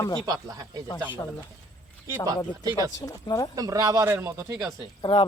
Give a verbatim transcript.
কি পাতলা, হ্যাঁ এই যে চামড়া কি পাতলা, ঠিক আছে আপনারা একদম রাবারের মতো, ঠিক আছে।